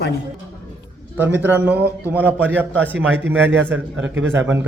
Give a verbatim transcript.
पाणी. तर मित्रांनो, तुम्हाला पर्याप्त अशी माहिती मिळाली असेल रकेबे साहेबांकडे